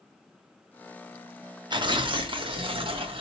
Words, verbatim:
(no speech)